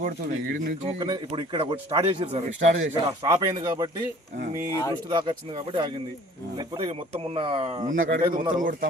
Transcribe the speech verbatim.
ఇప్పుడు ఇక్కడ స్టార్ట్ చేసారు సార్, స్టార్ట్ చేసి స్టాప్ అయింది కాబట్టి మీ దృష్టి దాకా వచ్చింది కాబట్టి ఆగింది, లేకపోతే మొత్తం ఉన్న